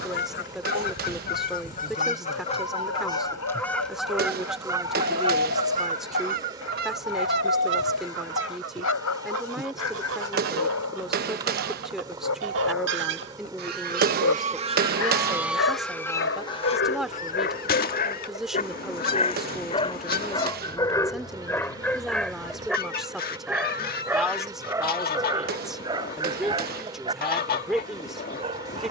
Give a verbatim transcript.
West that on the Philippi story, The Cursed Captors and the Council, a story which, to larger realists by its truth, fascinated Mister Ruskin by its beauty, and remains to the present day the most perfect picture of street Arab life in all English prose fiction. The essay on Tasso, however, is delightful reading, and the position the poet holds towards modern music and modern sentiment is analysed with much subtlety. Thousands and thousands of hits, and the great features had a great industry.